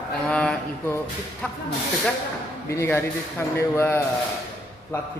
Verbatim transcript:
Iku tak dekat bini gari di sambil wa plat